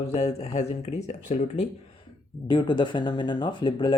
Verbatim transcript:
has increased? Absolutely, due to the phenomenon of liberalization.